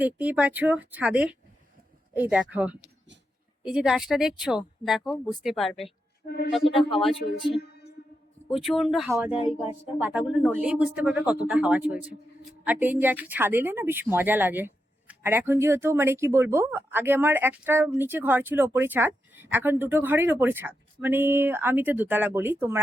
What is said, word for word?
দেখতেই পাচ্ছ ছাদে এই দেখো, এই যে গাছটা দেখছো, দেখো বুঝতে পারবে কতটা হাওয়া চলছে। প্রচন্ড হাওয়া দেয় এই গাছটা, পাতাগুলো নড়লেই বুঝতে পারবে কতটা হাওয়া চলছে। আর ট্রেন যাচ্ছে, ছাদ এলে না বেশ মজা লাগে। আর এখন যেহেতু মানে কি বলবো, আগে আমার একটা নিচে ঘর ছিল ওপরে ছাদ, এখন দুটো ঘরের ওপরে ছাদ, মানে আমি তো দোতলা বলি, তোমরা